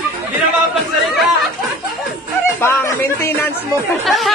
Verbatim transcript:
Hindi na makapagsalita. Pang maintenance mo.